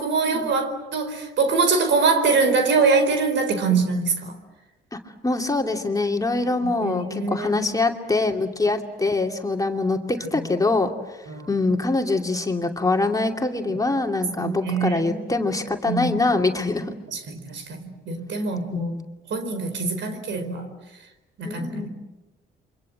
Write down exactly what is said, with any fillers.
僕もよくわ、ど、僕もちょっと困ってるんだ、手を焼いてるんだって感じなんですか？あ、もうそうですね。いろいろへもう結構え。話し合って、向き合って、相談も乗ってきたけど、うん、彼女自身が変わらない限りは、なんか僕から言っても仕方ないな、みたいな。確かに確かに。言っても、本人が気づかなければ、なかなかね。